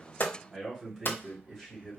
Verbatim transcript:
I often think that if she had